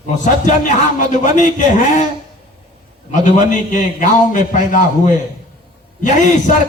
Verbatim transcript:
तो सज्जन यहाँ मधुबनी के हैं, मधुबनी के गांव में पैदा हुए, यही सर